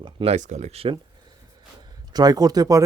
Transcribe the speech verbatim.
Nice collection, try করতে পারেন।